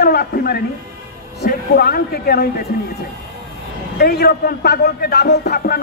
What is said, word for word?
কেন লাথি মারেনি, সে কোরআনকে কেনই বেছে নিয়েছে। এইরকম পাগলকে ডাবল থাপড়ানো